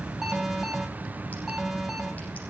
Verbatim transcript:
(no speech)